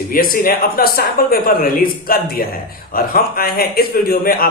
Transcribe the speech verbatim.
CBSE ने अपना sample paper release कर दिया है और हम आए हैं इस वीडियो में आप